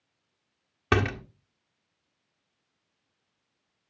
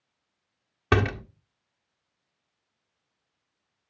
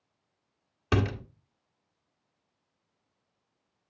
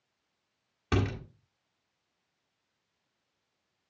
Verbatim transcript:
(no speech)